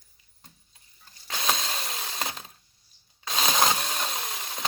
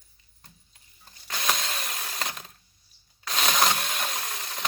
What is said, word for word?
(no speech)